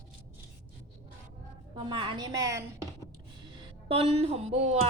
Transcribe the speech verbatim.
ต่อมาอันนี้แมนต้นหอมบัว